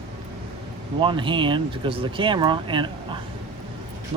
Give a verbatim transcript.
one hand because of the camera, and